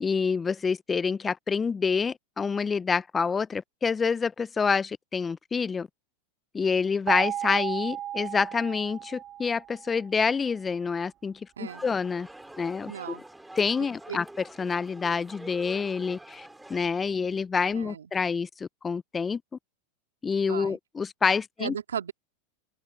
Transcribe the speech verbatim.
e vocês terem que aprender a uma lidar com a outra, porque às vezes a pessoa acha que tem um filho, e ele vai sair exatamente o que a pessoa idealiza e não é assim que funciona, né. O filho Não, tem a sim. personalidade dele, né, e ele vai É. mostrar isso com o tempo, e o Vai. os pais têm Cada cabe